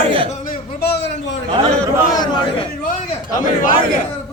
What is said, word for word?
பிரபாகரன் வாழ்க. தமிழ் வாழ்க. தமிழ் வாழ்க.